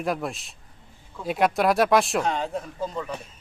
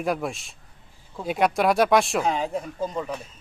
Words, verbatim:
ঘোষ একাত্তর হাজার পাঁচশো। হ্যাঁ দেখেন কম্বলটা দেখেন